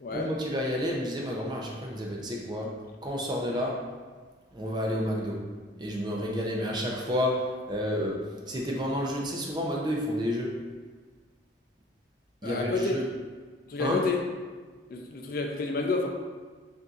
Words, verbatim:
Ouais. motivé à y aller. Elle me disait, ma grand-mère, à chaque fois, elle me disait, bah, tu sais quoi, quand on sort de là, on va aller au McDo. Et je me régalais, mais à chaque fois, euh, c'était pendant le jeu. Tu sais, souvent, au McDo, ils font des jeux. Il y Euh, a à le côté. jeu. Le truc à Hein? côté. Le, le truc à côté du McDo, enfin.